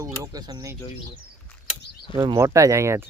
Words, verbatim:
location નહીં જોયું હવે મોટા જ અહીંયા છે